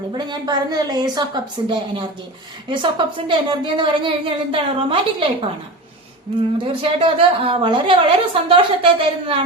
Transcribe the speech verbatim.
ഇവിടെ ഞാൻ പറഞ്ഞതല്ല ace of കപ്സിന്റെ energy. Ace of കപ്സിന്റെ energy എന്ന് പറഞ്ഞു കഴിഞ്ഞാൽ എന്താണ്? റൊമാന്റിക് ലൈഫാണ്. തീർച്ചയായിട്ടും അത് വളരെ വളരെ സന്തോഷത്തെ തരുന്നതാണ്.